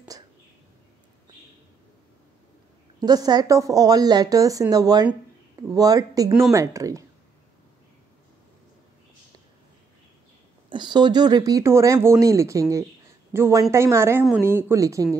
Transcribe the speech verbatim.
The set of all letters in the word, word trigonometry. So so, जो repeat हो रहे हैं वो नहीं लिखेंगे, जो वन टाइम आ रहे हैं हम उन्हीं को लिखेंगे.